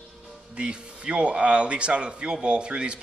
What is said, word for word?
the fuel uh, leaks out of the fuel bowl through these